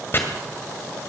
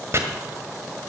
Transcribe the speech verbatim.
(no speech)